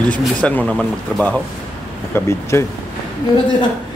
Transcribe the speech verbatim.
Bilis-bilisan mo naman magtrabaho. Nakabidyo eh.